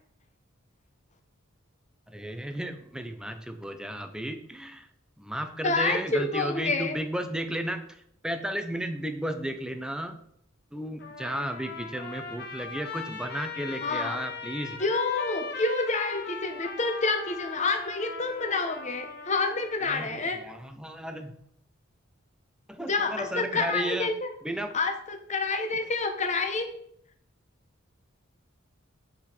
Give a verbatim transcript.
अरे मेरी माँ चुप हो जा अभी, माफ कर दे, कहाँ चुप गलती हो गई। तू होंगे? बिग बॉस देख लेना, पैंतालीस मिनट बिग बॉस देख लेना। तू जा अभी किचन में, भूख लगी है, कुछ बना के लेके आ प्लीज। क्यों क्यों जाए किचन में? तुम जाओ किचन में, आज मैं तुम बनाओगे, हम नहीं बना रहे हैं। यार जा, आज सर तक खा रही कढ़ाई है देखे, बिना। आज तक कढ़ाई देखे हो? कढ़ाई